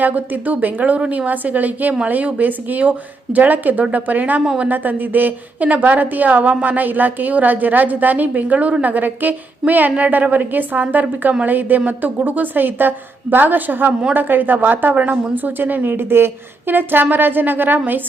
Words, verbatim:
ಆಗುತ್ತಿದ್ದು ಬೆಂಗಳೂರು ನಿವಾಸಿಗಳಿಗೆ ಮಳೆಯು ಬೇಸಿಗೆಯು ಜಳಕ್ಕೆ ದೊಡ್ಡ ಪರಿಣಾಮವನ್ನು ತಂದಿದೆ. ಇನ್ನು ಭಾರತೀಯ ಹವಾಮಾನ ಇಲಾಖೆಯು ರಾಜ್ಯ ರಾಜಧಾನಿ ಬೆಂಗಳೂರು ನಗರಕ್ಕೆ ಮೇ ಹನ್ನೆರಡರವರೆಗೆ ಸಾಂದರ್ಭಿಕ ಮಳೆ ಇದೆ ಮತ್ತು ಗುಡುಗು ಸಹಿತ ಭಾಗಶಃ ಮೋಡ ಕವಿದ ವಾತಾವರಣ ಮುನ್ಸೂಚನೆ ನೀಡಿದೆ. ಇನ್ನು ಚಾಮರಾಜನಗರ, ಮೈಸೂರು